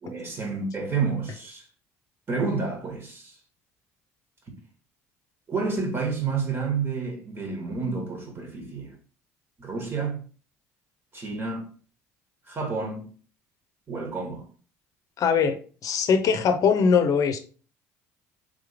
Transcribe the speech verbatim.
Pues empecemos. Pregunta, pues. ¿Cuál es el país más grande del mundo por superficie? ¿Rusia, China, Japón o el Congo? A ver, sé que Japón no lo es,